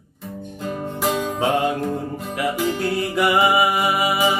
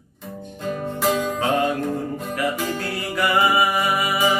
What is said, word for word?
Bangun kaibigan.